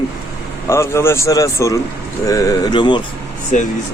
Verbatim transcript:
Arkadaşlara sorun. Ee, römork sevgisi